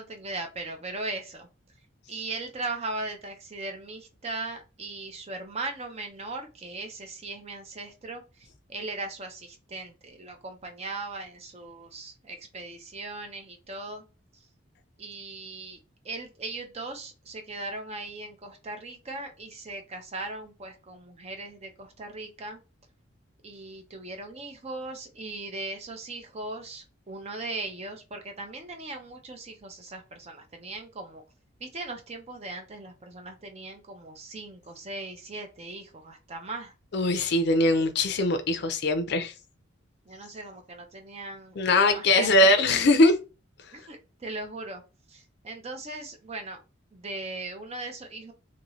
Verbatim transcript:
No tengo idea, pero, pero eso. Y él trabajaba de taxidermista y su hermano menor, que ese sí es mi ancestro, él era su asistente, lo acompañaba en sus expediciones y todo. Y él, ellos dos se quedaron ahí en Costa Rica y se casaron pues con mujeres de Costa Rica y tuvieron hijos, y de esos hijos, uno de ellos, porque también tenían muchos hijos esas personas, tenían como, viste, en los tiempos de antes las personas tenían como cinco, seis, siete hijos, hasta más. Uy, sí, tenían muchísimos hijos siempre. Yo no sé, como que no tenían nada que hacer. Te lo juro. Entonces, bueno, de uno de esos hijos